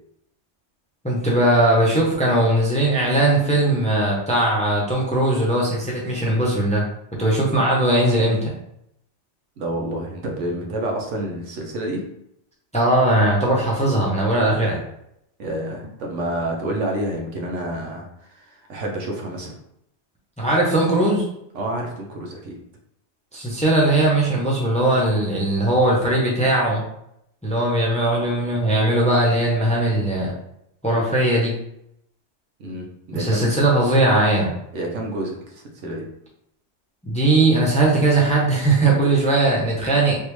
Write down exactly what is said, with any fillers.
كنت ب- بشوف كانوا منزلين اعلان فيلم آه، بتاع آه، توم كروز اللي هو سلسلة ميشن امبوسيبل ده، كنت بشوف ميعاده هينزل امتى. لا والله، انت ب- متابع اصلا السلسله دي؟ اه انا يعتبر حافظها من اولها لاخرها. يا طب ما تقول لي عليها، يمكن انا احب اشوفها مثلا. عارف توم كروز؟ اه عارف توم كروز اكيد. السلسلة اللي هي ميشن امبوسيبل اللي هو ال- اللي هو الفريق بتاعه، اللي هو بيعملوا يقعدوا يعملوا بقى اللي هي المهام الخرافية دي. امم ده بس كام؟ السلسلة فظيعة يعني. هي كام جزء السلسله دي؟ دي انا سألت كذا حد كل شوية نتخانق